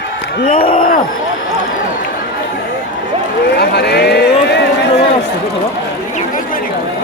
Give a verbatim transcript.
আহারে